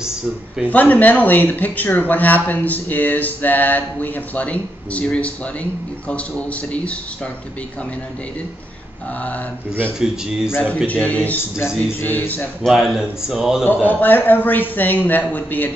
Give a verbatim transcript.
Fundamentally, the picture of what happens is that we have flooding, mm. serious flooding. Coastal cities start to become inundated. Uh, refugees, refugees, epidemics, diseases, refugees, violence, all of all, that. Everything that would be a